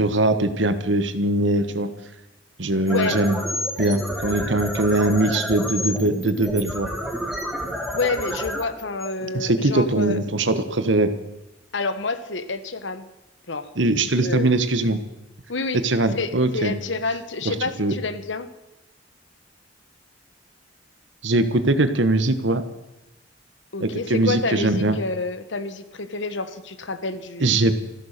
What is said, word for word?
de rap et puis un peu efféminé, tu vois. Je, ouais. J'aime bien quand il y a un mix de deux de, de, de, de belles voix. Ouais, mais je vois. Euh, c'est qui toi, ton, euh... ton chanteur préféré? Alors, moi, c'est Ed Sheeran. Genre, et je te laisse euh... terminer, excuse-moi. Oui, oui, Ed Sheeran. C'est okay. Ed Sheeran. Je sais pas si peux... tu l'aimes bien. J'ai écouté quelques musiques, ouais. Okay. Quelques musiques que j'aime bien. Euh, ta musique préférée, genre si tu te rappelles du. J'ai